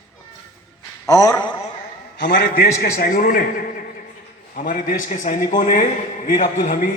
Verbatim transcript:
और हमारे देश के सैनिकों ने हमारे देश के सैनिकों ने वीर अब्दुल हमीद